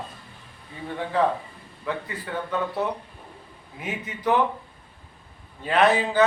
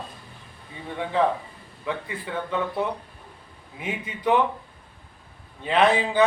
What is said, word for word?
ఈ విధంగా భక్తి శ్రద్ధలతో నీతితో న్యాయంగా